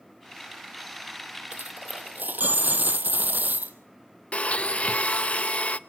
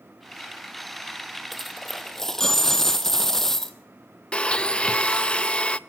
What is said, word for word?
(no speech)